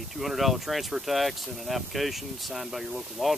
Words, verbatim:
two hundred dollar transfer tax and an application signed by your local law